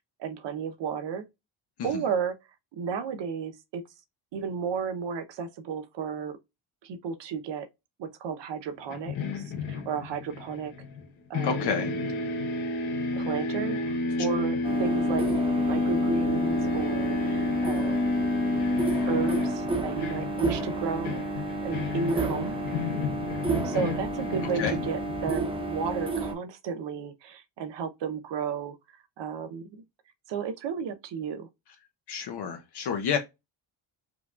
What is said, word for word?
and plenty of water, Mhm. or nowadays, it's even more and more accessible for people to get what's called hydroponics or a hydroponic, um Okay. planter Ch for things like microgreens or, um, herbs that you might wish to grow in in your home. So that's a good way to Okay. get them water constantly and help them grow, um, so it's really up to you. Sure, sure, yeah.